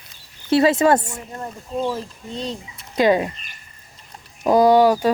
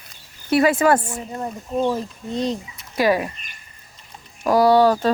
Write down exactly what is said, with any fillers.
কি হয়েছে মাছ? কে ও তো